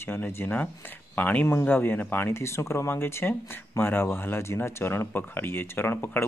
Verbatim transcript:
અને જેના પાણી મંગાવી અને પાણીથી શું કરવા માંગે છે? મારા વહાલાજીના ચરણ પખાડીએ. ચરણ પખાડવું